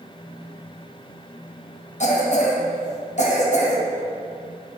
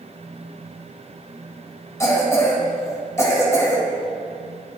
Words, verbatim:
(no speech)